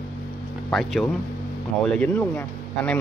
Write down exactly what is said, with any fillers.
Phải trưởng ngồi là dính luôn nha anh em.